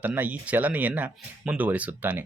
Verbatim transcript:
ತನ್ನ ಈ ಚಲನೆಯನ್ನು ಮುಂದುವರಿಸುತ್ತಾನೆ.